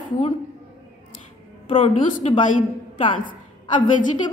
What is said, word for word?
food produced by plants. A vegetable